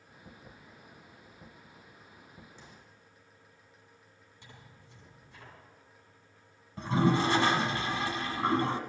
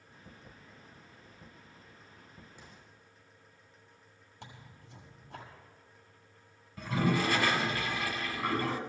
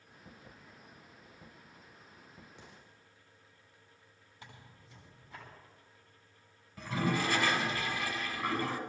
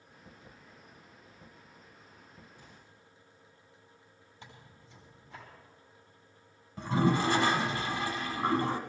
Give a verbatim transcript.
(no speech)